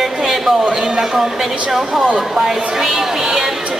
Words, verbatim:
Table in the competition hall by three p m